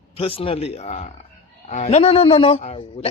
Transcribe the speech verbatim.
Personally, uh, I... No, no, no, no, no. I would